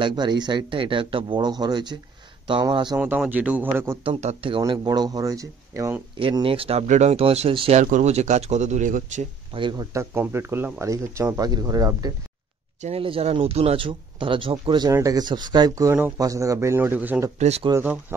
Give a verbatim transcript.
একবার এই সাইডটা এটা একটা বড় ঘর হয়েছে। তো আমার আশা মতো আমার যেটুকু ঘরে করতাম তার থেকে অনেক বড় ঘর হয়েছে, এবং এর নেক্সট আপডেট আমি তোমাদের সাথে শেয়ার করবো যে কাজ কত দূর এগোচ্ছে। পাখির ঘরটা কমপ্লিট করলাম, আর এই হচ্ছে আমার পাখির ঘরের আপডেট। চ্যানেলে যারা নতুন আছো তারা ঝপ করে চ্যানেলটাকে সাবস্ক্রাইব করে নাও, পাশে থাকা বেল নোটিফিকেশনটা প্রেস করে দাও।